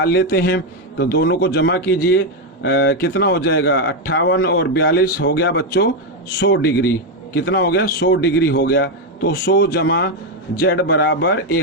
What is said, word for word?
लेते हैं तो दोनों को जमा कीजिए, कितना हो जाएगा अट्ठावन और बयालीस हो गया बच्चों सौ डिग्री। कितना हो गया सौ डिग्री हो गया। तो सौ जमा जेड बराबर एक